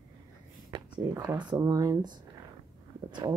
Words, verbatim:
See, across the lines. That's all.